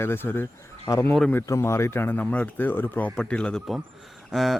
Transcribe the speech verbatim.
ഏകദേശം ഒരു അറുന്നൂറ് മീറ്റർ മാറിയിട്ടാണ് നമ്മുടെ അടുത്ത് ഒരു പ്രോപ്പർട്ടി ഉള്ളത്. ഇപ്പം